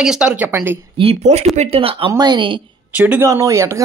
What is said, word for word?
ఇస్తారు చెప్పండి? ఈ పోస్ట్ పెట్టిన అమ్మాయిని చెడుగానో ఎటగా